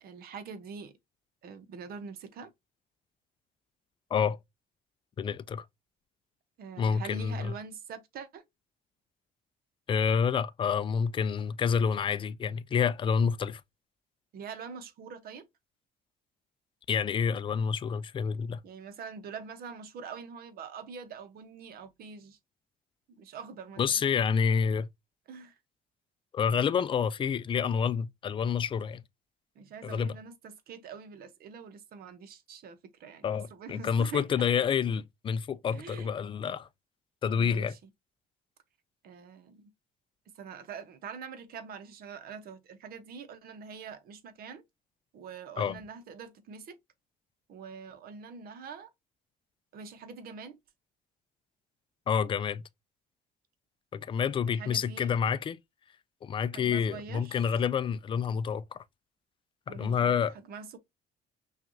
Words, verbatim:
الحاجة دي آه، بنقدر نمسكها؟ اه، بنقدر. آه، هل ليها ممكن. ألوان ثابتة؟ آه لا، آه ممكن كذا لون عادي، يعني ليها ألوان مختلفة. ليها ألوان مشهورة طيب؟ يعني ايه ألوان مشهورة؟ مش فاهم ال- يعني مثلا الدولاب مثلا مشهور قوي ان هو يبقى أبيض أو بني أو بيج، مش أخضر مثلا. بصي يعني، غالبا اه في ليه ألوان ألوان مشهورة يعني. مش عايزة أقول إن غالبا. أنا استسكيت قوي بالأسئلة ولسه ما عنديش فكرة يعني، بس اه، ربنا كان المفروض يستر. تضيقي ال- من فوق أكتر بقى التدوير يعني. ماشي. آه، استنى تع- تعالى نعمل ريكاب معلش عشان أنا أنا تهت. الحاجة دي قلنا إن هي مش مكان، وقلنا اه، إنها تقدر تتمسك، وقلنا إنها ماشي. الحاجة دي جماد. اه جماد. جماد الحاجة وبيتمسك كده دي معاكي، حجمها ومعاكي صغير. ممكن غالبا لونها متوقع. ماشي، حجمها حجمها سك...